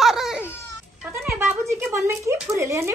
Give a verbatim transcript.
अरे पता नहीं बाबूजी के मन में की फुरेले